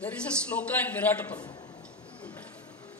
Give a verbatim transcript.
There is a sloka in Virata Parva.